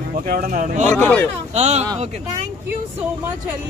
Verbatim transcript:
Thank you so much.